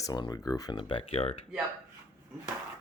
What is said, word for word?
The one we grew from the backyard. Yep.